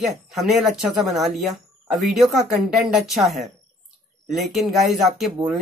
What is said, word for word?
ठीक है, थंबनेल अच्छा सा बना लिया। अब वीडियो का कंटेंट अच्छा है, लेकिन गाइज आपके बोलने